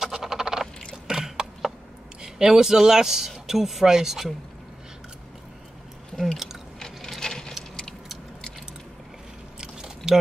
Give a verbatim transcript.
And it was the last two fries too. Mm.